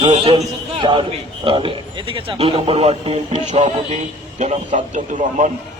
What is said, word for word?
দুই নম্বর ওয়ার্ড বিএনপির সভাপতি জনাব সাজ্জাদুর রহমান।